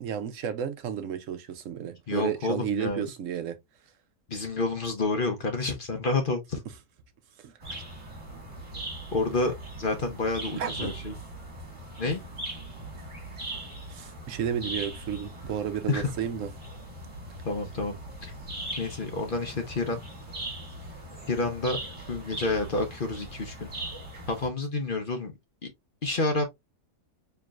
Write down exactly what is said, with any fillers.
Yanlış yerden kandırmaya çalışıyorsun beni. Böyle Yok şu an oğlum hile ya. yapıyorsun diye yani. Bizim yolumuz doğru yol kardeşim, sen rahat ol. Orada zaten bayağı da ucuz her şey. Ne? Bir şey demedim ya, öksürdüm. Bu ara biraz hastayım da. Tamam tamam. Neyse oradan işte Tiran. Tiran'da şu gece hayatı akıyoruz iki üç gün. Kafamızı dinliyoruz oğlum. İ- İş Arap